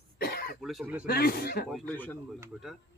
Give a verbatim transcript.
population population এটা